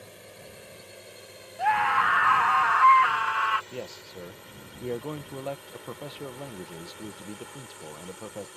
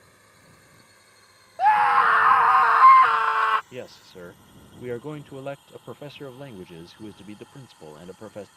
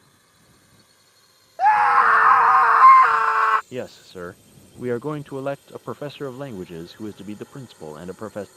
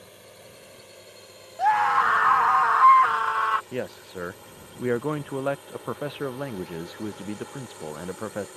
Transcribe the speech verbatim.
Yes, sir. We are going to elect a professor of languages who is to be the principal and a professor.